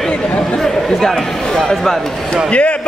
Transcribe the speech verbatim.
He's got him. That's Bobby. Yeah.